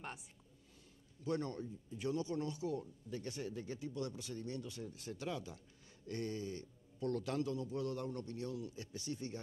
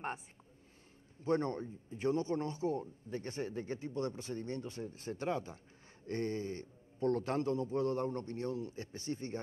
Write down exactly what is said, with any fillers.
básico. Bueno, yo no conozco de qué, se, de qué tipo de procedimiento se, se trata, eh, por lo tanto no puedo dar una opinión específica